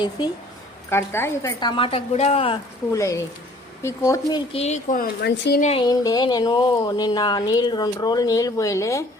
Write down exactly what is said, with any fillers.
వేసి కడతా. ఇక్కడ టమాటాకు కూడా పూలు అయినాయి. ఈ కొత్తిమీరకి మంచిగానే అయిండే. నేను నిన్న నీళ్ళు రెండు రోజులు నీళ్ళు పోయలే.